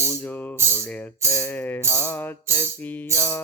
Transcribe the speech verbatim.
जोड़ के हाथ पिया।